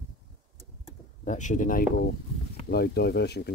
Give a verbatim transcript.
That should enable load diversion control.